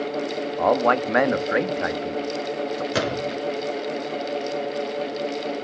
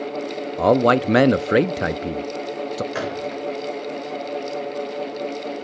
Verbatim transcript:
All white men afraid typing.